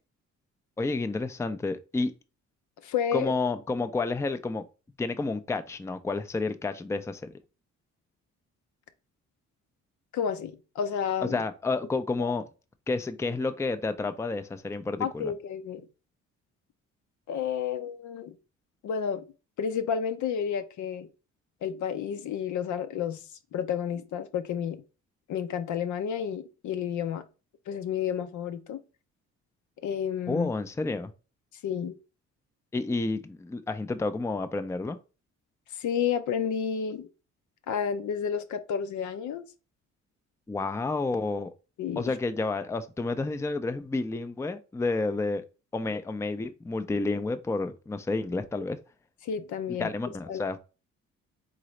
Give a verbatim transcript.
Oye, qué interesante. ¿Y Fue, como, como cuál es el, como, tiene como un catch, ¿no? ¿Cuál sería el catch de esa serie? ¿cómo así? O O sea, sea, ah, co- como, ¿qué es, qué es lo que te atrapa de esa serie en ok, particular? ok, ok. Em, bueno, principalmente yo diría que el país y los, ar- los protagonistas, porque mi, me encanta Alemania y, y el idioma, pues es mi idioma favorito. Em, Oh, ¿en serio? sí, ¿Y, y has intentado como aprenderlo? sí, aprendí ah, desde los catorce años. ¡Wow! O sea Sí, que ya va, o sea, tú me estás diciendo que tú eres bilingüe de, de o, may- o maybe multilingüe por, no sé, inglés tal vez, sí, de también, alemán, o justo. sea.